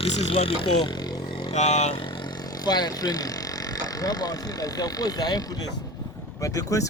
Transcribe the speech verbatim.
This is what we call uh, fire training. We have our thing like that. Of course, there are impudence, but the consequence.